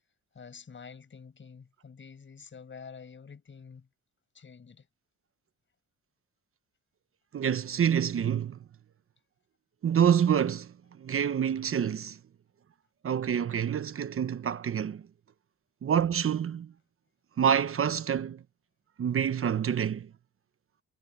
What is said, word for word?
uh, smile thinking this is uh, where everything changed. Yes, seriously, those words gave me chills. Okay, okay, let's get into practical. What should my first step be from today?